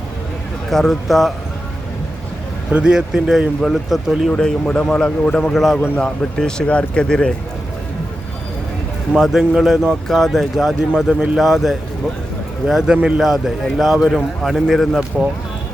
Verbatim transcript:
കറുത്ത ഹൃദയത്തിൻ്റെയും വെളുത്ത തൊലിയുടെയും ഉടമ ഉടമകളാകുന്ന ബ്രിട്ടീഷുകാർക്കെതിരെ മതങ്ങളെ നോക്കാതെ, ജാതി മതമില്ലാതെ, ഭേദമില്ലാതെ എല്ലാവരും അണിനിരന്നപ്പോൾ